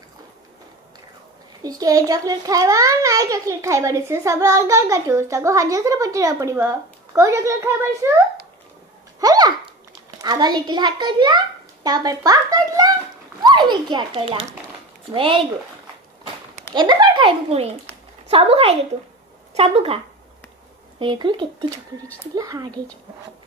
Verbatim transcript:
इसके ए चॉकलेट खाइबा ना ए चॉकलेट खाइबा रिसु सब अलग अलग चूज ताको हजेसरे पचरा पड़िबो को चॉकलेट खाइबा रिसु हैला आगा लिटिल हार्ट करला तापर पाक करला पुणी मिल्की हार्ट करला वेरी गुड एबे पर खाइबो पुणी सब खाइ दे तू सब खा देखल केते चॉकलेट छिला हार्ट हे